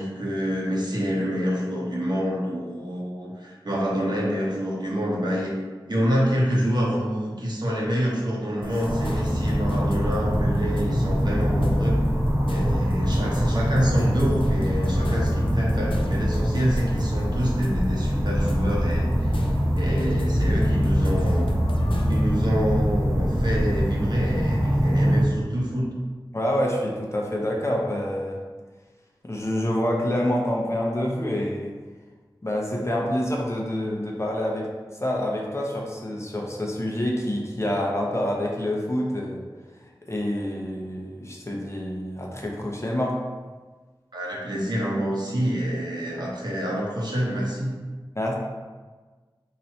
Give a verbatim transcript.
que Messi est le meilleur joueur du monde ou Maradona est le meilleur joueur du monde. Bah, il il y en a quelques joueurs où- qui sont les meilleurs joueurs dans le monde, c'est Messi, Maradona, Pelé, ils sont vraiment nombreux. Et chaque- chacun son tour et chacun ce qu'il préfère. Mais l'essentiel, c'est qu'ils sont tous des, des- des super joueurs et, et c'est eux qui nous ont, qui nous ont fait vibrer et, et aimer surtout le foot. Ouais, ouais, je suis tout à fait d'accord. Ben, je, je vois clairement ton point de vue et ben, c'était un plaisir de, de, de parler avec ça, avec toi sur ce, sur ce sujet qui, qui a un rapport avec le foot. Et je te dis à très prochainement. Un plaisir à moi aussi et à très, à la prochaine. Merci. Merci.